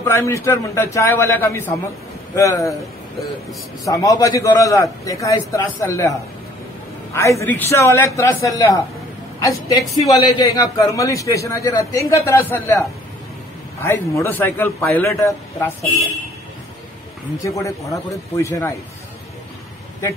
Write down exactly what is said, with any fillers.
Prime minister म्हणटा चायवाल्याक आमी सांबाळपाची गरज आहा, तेका आयज त्रास जाल्ले आहा. आयज रिक्षावाल्याक त्रास जाल्ले आहा. आज टॅक्सीवाले जे हिंगा करमली स्टेशनाचेर आहा तेंका त्रास जाल्ले आहा. आयज मोटरसायकल पायलटाक त्रास जाल्ले. हेंचे कडेन कोणा कडेन पयशे नाय.